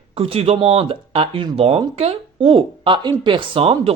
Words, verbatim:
que tu demandes à une banque ou à une personne de